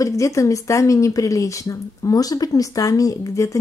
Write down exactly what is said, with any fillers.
быть где-то местами неприлично, может быть местами где-то